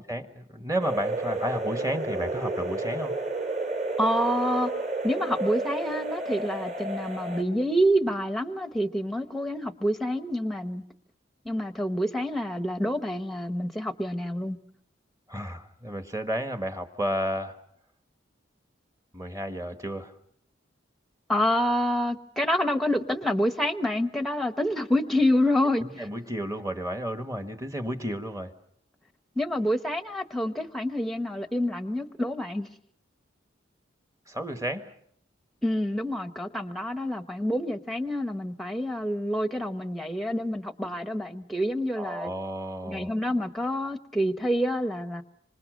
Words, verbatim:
Sáng nếu mà bạn phải phải học buổi sáng thì bạn có học được buổi sáng hông? Ờ, nếu mà học buổi sáng á, nói thiệt là chừng nào mà bị dí bài lắm á thì thì mới cố gắng học buổi sáng, nhưng mà nhưng mà thường buổi sáng là là đố bạn là mình sẽ học giờ nào luôn? Thì mình sẽ đoán là bạn học, ờ mười hai giờ trưa. Ờ, cái đó đâu có được tính là buổi sáng bạn, cái đó là tính là buổi chiều rồi. Tính sang buổi chiều luôn rồi thì phải ừ, đúng rồi, như tính sang buổi chiều luôn rồi. Nếu mà buổi sáng á, thường cái khoảng thời gian nào là im lặng nhất, đố bạn? sáu giờ sáng. Ừm, đúng rồi, cỡ tầm đó đó là khoảng bốn giờ sáng á là mình phải, ơ, lôi cái đầu mình dậy á để mình học bài đó bạn. Kiểu, giống như là ngày hôm Ồ! đó mà có kỳ thi á là là